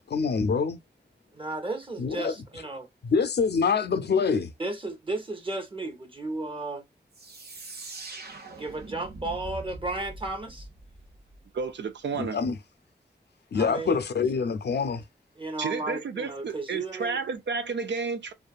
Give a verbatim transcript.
Come on, bro. Now this is what? just you know. This is not the play. This is this is just me. Would you uh give a jump ball to Brian Thomas? Go to the corner. I mean, yeah, I, I mean, put a fade in the corner. You know, See, like, this is this you know, is, is Travis back in the game.